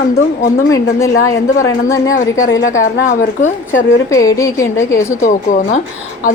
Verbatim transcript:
അതും ഒന്നും മിണ്ടുന്നില്ല, എന്ത് പറയണമെന്ന് തന്നെ അവർക്കറിയില്ല. കാരണം അവർക്ക് ചെറിയൊരു പേടിയൊക്കെ ഉണ്ട് കേസ് തോക്കുമെന്ന്.